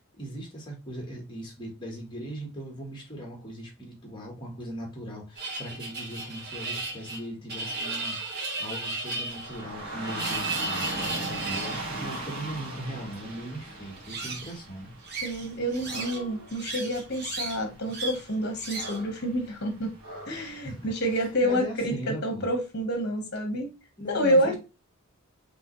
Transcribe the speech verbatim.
existe essa coisa, é, isso dentro das igrejas, então eu vou misturar uma coisa espiritual com uma coisa natural, para que ele dizer como se a gente tivesse, ele tivesse um, algo sobrenatural, como ele disse. Muito real, né? Eu tenho impressão. Sim, eu não, não cheguei a pensar tão profundo assim sobre o filme, não. Não cheguei a ter Mas uma é crítica assim, tão pô. profunda, não, sabe? Não, Não, eu mas acho. é,